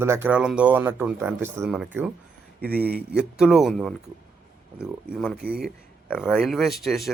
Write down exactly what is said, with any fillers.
వందల ఎకరాలు ఉందో అన్నట్టు అనిపిస్తుంది మనకు. ఇది ఎత్తులో ఉంది మనకు. అది ఇది మనకి రైల్వే స్టేషన్